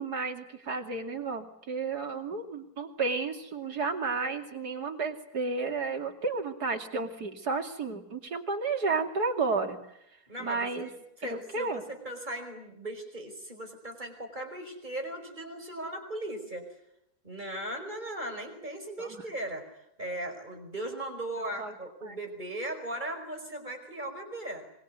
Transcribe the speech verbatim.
mais o que fazer, né, Ló? Porque eu não, não penso jamais em nenhuma besteira. Eu tenho vontade de ter um filho, só assim, não tinha planejado para agora. Não, mas Mas você, eu se, se quero. você pensar em besteira, se você pensar em qualquer besteira, eu te denuncio lá na polícia. Não, não, não, não, nem pense em besteira. É, Deus mandou a- o bebê, agora você vai criar o bebê.